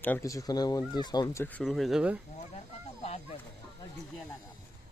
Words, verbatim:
আর কিছুক্ষণের মধ্যে sound check শুরু হয়ে যাবে।